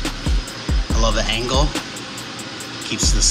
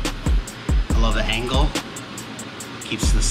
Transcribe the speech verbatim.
I love the angle. Keeps the